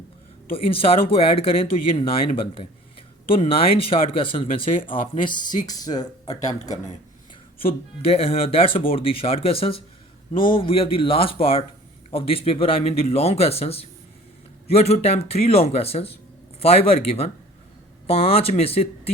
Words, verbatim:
तो इन सारों को ऐड करें तो ये नाइन बनते हैं। तो नाइन शॉर्ट क्वेश्चन में से आपने सिक्स अटैम्प्ट करने हैं। So that's about the short questions. No we have the last part of this paper, I mean the long questions. You have to attempt three long questions. Five are given. पाँच में से